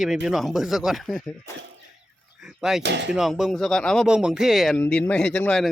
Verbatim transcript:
พี่พี่น้องเบิ่งซะก่อนใต้คลิปพี่น้องเบิ่งซะก่อนเอามาเบิ่งบังเทอันดินไม่ให้จังหน่อยนึง